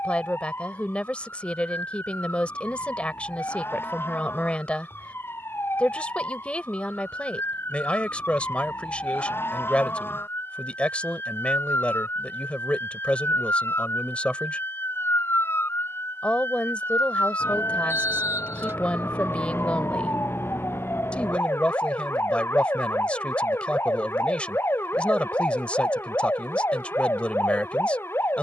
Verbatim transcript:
replied Rebecca, who never succeeded in keeping the most innocent action a secret from her Aunt Miranda. "They're just what you gave me on my plate." "May I express my appreciation and gratitude for the excellent and manly letter that you have written to President Wilson on women's suffrage? All one's little household tasks keep one from being lonely. To see women roughly handled by rough men in the streets of the capital of the nation is not a pleasing sight to Kentuckians and to red-blooded Americans.